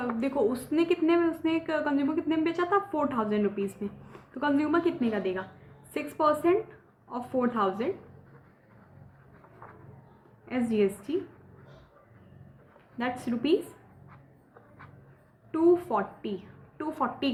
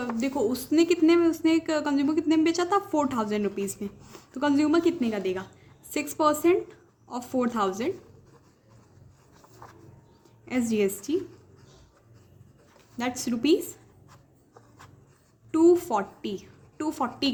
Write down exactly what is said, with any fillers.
देखो उसने कितने में, उसने कंज्यूमर कितने में बेचा था, फोर थाउजेंड रुपीज़ में, तो कंज्यूमर कितने का देगा, six percent of four thousand S G S T, that's rupees two forty two forty